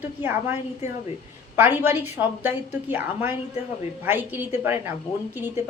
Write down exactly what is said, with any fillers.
তো কি আমায় নিতে হবে? পারিবারিক সব দায়িত্ব কি আমায় নিতে হবে? ভাই কি নিতে পারে না? বোন কি নিতে পারে?